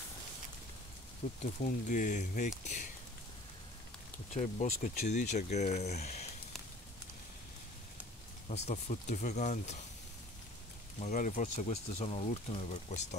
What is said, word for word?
tutti i funghi vecchi. C'è il bosco e ci dice che la sta fruttificando, magari forse queste sono le ultime per quest'anno.